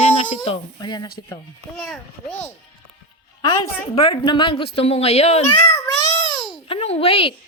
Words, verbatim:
Ayan na si Tom. Ayan na si Tom. No way. Ah, bird naman gusto mo ngayon. No way. Anong wait?